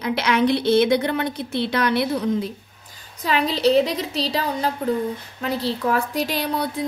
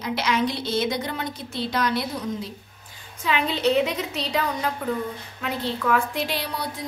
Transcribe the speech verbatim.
అంటే angle A దగ్గర మనకి తీటా అనేది ఉంది. సో యాంగిల్ ఏ దగ్గర తీటా ఉన్నప్పుడు మనకి కాస్ తీటా ఏమవుతుంది,